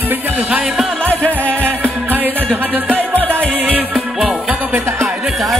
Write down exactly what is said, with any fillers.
เป็นยังไงมาหลายแท้ใครแล้วจะหันจะใส่บ่ได้ว้าวมันก็เป็นตาอายด้วยใจ